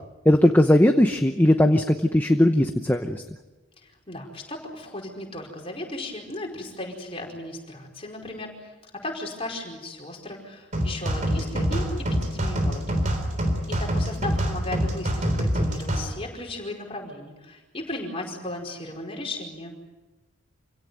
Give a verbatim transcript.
Это только заведующие или там есть какие-то еще и другие специалисты? Да, в штат входят не только заведующие, но и представители администрации, например, а также старшие медсестры, еще логисты и эпидемиологи. И такой состав помогает быстро координировать все ключевые направления и принимать сбалансированные решения.